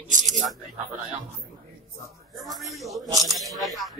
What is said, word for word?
Ini ada yang apa ya?